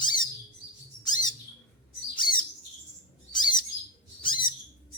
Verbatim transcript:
(no speech)